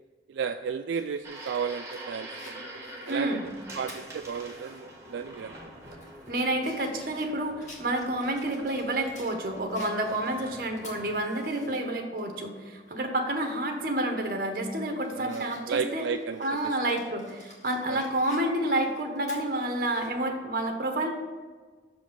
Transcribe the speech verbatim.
ఇలా healthy relation కావాలంటే ఫ్యాన్స్‌కి హ్మ్. ఎలాంటి టిప్స్ పాటిస్తే బాగుంటుందని ఉందని మీరనుకుంటున్నారు? నేనైతే ఖచ్చితంగా ఇప్పుడు మన కామెంట్‌కి రిప్లై ఇవ్వలేకపోవచ్చు. ఒక వంద కామెంట్స్ వచ్చినాయనుకోండి, వందకి రిప్లై ఇవ్వలేకపోవచ్చు. అక్కడ పక్కన హార్ట్ సింబల్ ఉంటది కదా! జస్ట్ అది ఆ! ఒకటిసారి ట్యాప్ లైక్ చేస్తే లైక్ ఆ! అనమాట జస్ట్. లైక్. అ అలా ఓకే. కామెంట్‌కి లైక్ కొట్టినా గానీ వాళ్ళ ఎమో వాళ్ళ ప్రొఫైల్